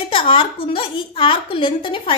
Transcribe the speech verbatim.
అయితే ఆర్క్ ఉందో ఈ ఆర్క్ లెంత్ ని